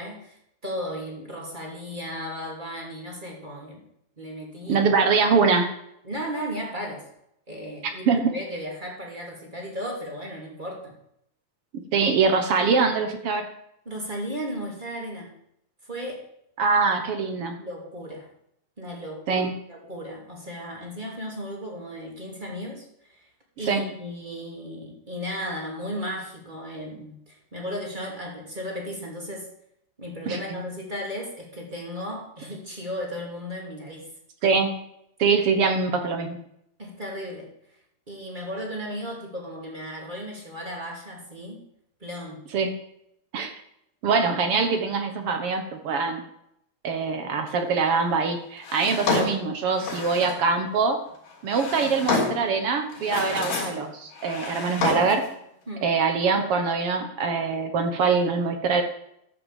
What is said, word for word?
todo bien, Rosalía, Bad Bunny, no sé, como que le No te metí. perdías una. No, no, ni a palos. Eh, viste, tuve que viajar para ir a recitar y todo, pero bueno, no importa. Sí, ¿y Rosalía dónde lo fuiste a ver? Rosalía en Movistar Arena. Fue Ah, qué linda. locura. Una locura, Sí, locura. O sea, encima fuimos un grupo como de quince amigos. sí. Y, y nada, muy mágico. eh. Me acuerdo que yo ah, soy repetiza, entonces mi problema en los recitales es que tengo el chivo de todo el mundo en mi nariz. Sí, sí, sí, sí, a mí me pasa lo mismo. Es terrible. Y me acuerdo que un amigo tipo como que me agarró y me llevó a la valla así, plom. Sí. Bueno, genial que tengas esos amigos que puedan eh, hacerte la gamba ahí. A mí me pasa lo mismo, yo si voy a campo, me gusta ir al Movistar Arena, fui a ver a uno de los eh, hermanos Gallagher, Mm. eh, a Liam cuando vino, eh, cuando fue al, al Movistar